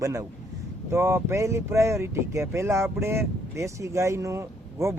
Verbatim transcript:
બનાવવું. તો પહેલી પ્રાયોરિટી કે પહેલાં આપણે દેશી ગાયનું ગોબર